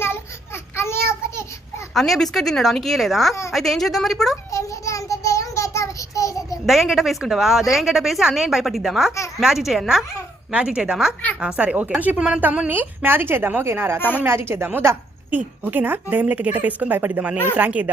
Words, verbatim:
అన్నయ్య బిస్కెట్ తిన్నాడు అని ఇయ్యలేదా? అయితే ఏం చేద్దాం మరి ఇప్పుడు? దయ్యం గెటప్ వేసుకుంటావా? దయ్యం గెటప్ వేసి అన్నయ్యని భయపట్టిద్దామా? మ్యాజిక్ చేయన్నా? మ్యాజిక్ చేద్దామా? సరే ఓకే. ఇప్పుడు మనం తమ్ముడిని మ్యాజిక్ చేద్దాం. ఓకేనా రా? తమ్ముడిని మ్యాజిక్ చేద్దాము దా. ఓకేనా? దయ్యం లెక్క గెటప్ వేసుకొని భయపడిద్దాం అన్నయ్య. ఫ్రాంక్ చేద్దాం.